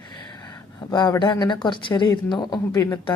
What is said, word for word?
അപ്പോൾ അവിടെ അങ്ങനെ കുറച്ച് നേരം ഇരുന്നു. പിന്നെ